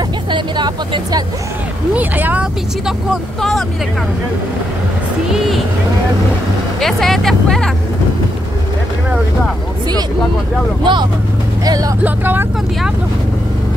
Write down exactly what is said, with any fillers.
Que se le miraba potencial. Mira, ya va el bichito con todo, mire, Carlos. Sí. Ese es de afuera. ¿Es el primero quizás? Sí. ¿O con Diablo? No, el, el otro van con Diablo.